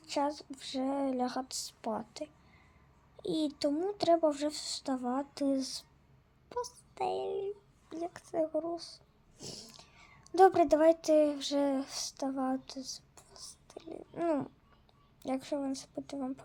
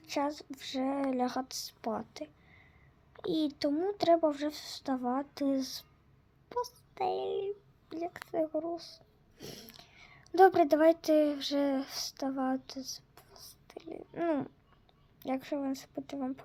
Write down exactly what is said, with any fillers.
час вже лягати спати. І тому треба вже вставати з постелі. Як це грустно. Добре, давайте вже вставати з постелі. Ну, якщо ви спите, вам